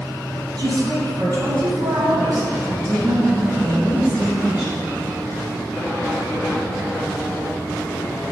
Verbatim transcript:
She stayed for twenty-four hours and did not have any sleep.